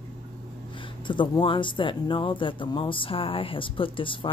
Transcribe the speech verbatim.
To the ones that know that the Most High has put this fire